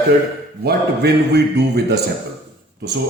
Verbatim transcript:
What will we do with the sample? So